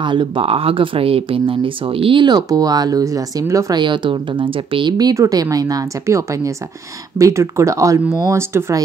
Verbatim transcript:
ఆలు బాగా ఫ్రై అయిపోయిందండి. సో ఈలోపు ఆలు ఇలా సిమ్లో ఫ్రై అవుతూ ఉంటుందని చెప్పి బీట్రూట్ ఏమైనా అని చెప్పి ఓపెన్ చేశాను. బీట్రూట్ కూడా ఆల్మోస్ట్ ఫ్రై